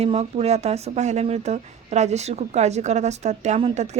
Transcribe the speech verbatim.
मग पुढे आता असं पाहायला मिळतं राजश्री खूप काळजी करत असतात. त्या म्हणतात की